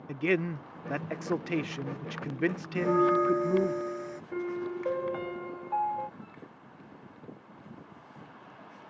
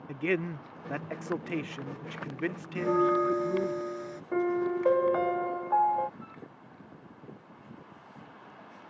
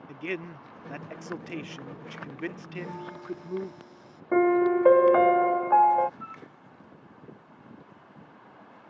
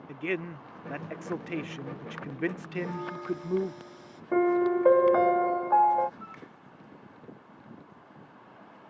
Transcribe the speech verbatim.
Again, that exultation which convinced him he could move